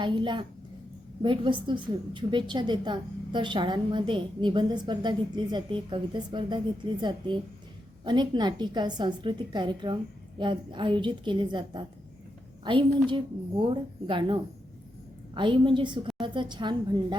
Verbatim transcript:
आईला भेटवस्तू शुभेच्छा देतात, तर शाळांमध्ये निबंध स्पर्धा घेतली जाते, कविता स्पर्धा घेतली जाते, अनेक नाटिका, सांस्कृतिक कार्यक्रम या आयोजित केले जातात. आई म्हणजे गोड गाणं, आई म्हणजे सुखाचा छान भंडार.